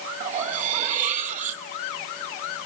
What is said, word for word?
(no speech)